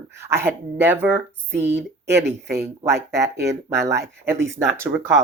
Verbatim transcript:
I had never seen anything like that in my life, at least not to recall.